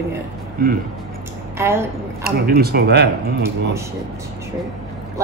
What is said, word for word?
Yeah. Mm. I, I'm, oh, give me some of that. Oh my god. Oh shit. True.